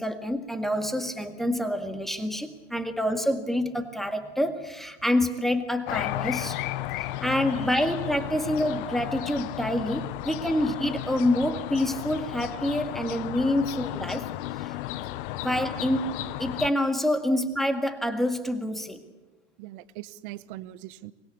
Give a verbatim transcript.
health and also strengthens our relationship, and it also build a character and spread a kindness. And by practicing a gratitude daily, we can lead a more peaceful, happier, and a meaningful life, while in, it can also inspire the others to do same. Yeah, like it's nice conversation.